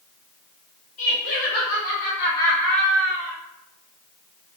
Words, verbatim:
(no speech)